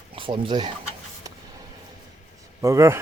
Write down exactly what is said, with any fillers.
flimsy bugger.